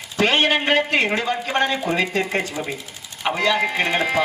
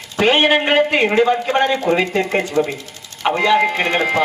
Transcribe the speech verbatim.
பேயினங்களுக்கு என்னுடைய வாழ்க்கை மலரை குறிவித்திருக்க சிவபி அவையாக கிடுங்கப்பா.